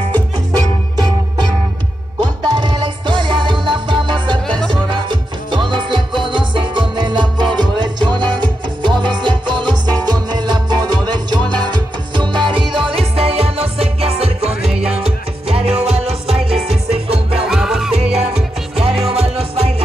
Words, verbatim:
Contaré la historia de una famosa persona. Todos la conocen con el apodo de Chona. Todos la conocen con el apodo de Chona. Su marido dice ya no sé qué hacer con ella. Diario va a los bailes y se compra una botella. Diario va a los bailes.